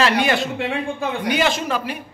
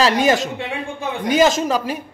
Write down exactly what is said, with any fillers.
নিয়ে আসুন নিয়ে আসুন আপনি